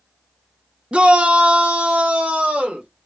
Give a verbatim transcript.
Gol!